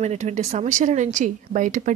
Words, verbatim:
అనేటువంటి సమస్యల నుంచి బయటపడి